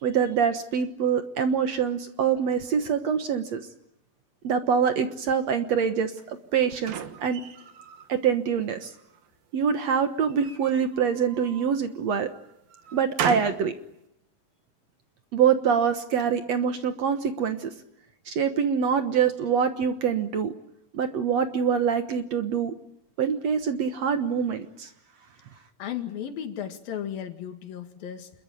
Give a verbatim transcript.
whether that's people, emotions, or messy circumstances. The power itself encourages patience and attentiveness. You would have to be fully present to use it well. But I agree. Both powers carry emotional consequences, shaping not just what you can do, but what you are likely to do when faced with the hard moments. And maybe that's the real beauty of this